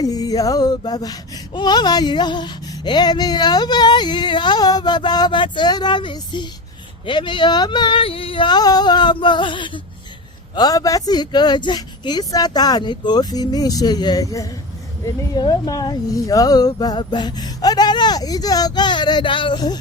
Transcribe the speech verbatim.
yìnyín o bàbá wọ́n máa yìnyín èmi ò máa yìnyín o bàbá ọba tó dá mi sí èmi ò máa yìnyín o ọmọ ọba tí kò jẹ́ kí Sátánì kò fi mí ṣe yẹ̀yẹ́ èmi ò máa yìnyín o bàbá ó dáná ìjọ ọkọ rẹ̀ dá o.